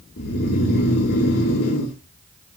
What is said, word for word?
(no speech)